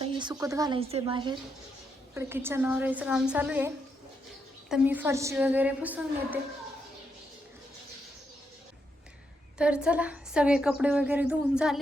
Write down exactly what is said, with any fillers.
हे सुकत घालायचे बाहेर. तर किचन आवरायचं काम चालू आहे. तर मी फरशी वगैरे पुसून घेते. तर चला, सगळे कपडे वगैरे धुवून झाले.